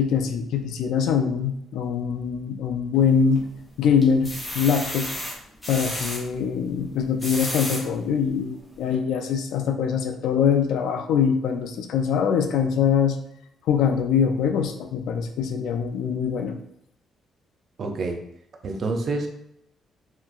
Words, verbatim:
que, así, que te hicieras a un, a, un, a un buen gamer laptop para que pues, no tuvieras tanto rollo y ahí haces, hasta puedes hacer todo el trabajo y cuando estés cansado descansas jugando videojuegos. Me parece que sería muy, muy, muy bueno. Ok, entonces